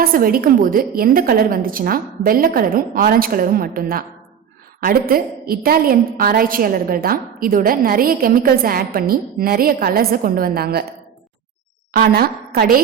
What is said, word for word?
பட்டாசு வெடிக்கும் போது எந்த கலர் வந்துச்சுன்னா வெள்ளை கலரும் ஆரஞ்சு கலரும் மட்டும்தான். அடுத்து இட்டாலியன் ஆராய்ச்சியாளர்கள் தான் இதோட நிறைய கெமிக்கல்ஸை ஆட் பண்ணி நிறைய கலர்ஸை கொண்டு வந்தாங்க. ஆனா கடை